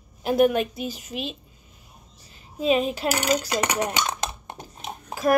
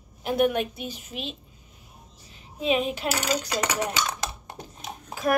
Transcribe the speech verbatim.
And then like these feet. Yeah, he kind of looks like that.